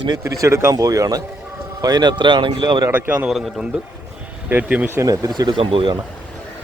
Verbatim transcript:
ഇനി തിരിച്ചെടുക്കാൻ പോവുകയാണ്. ഫൈൻ എത്രയാണെങ്കിലും അവർ അടയ്ക്കാമെന്ന് പറഞ്ഞിട്ടുണ്ട്. എ ടി എം മെഷീന് തിരിച്ചെടുക്കാൻ പോവുകയാണ്.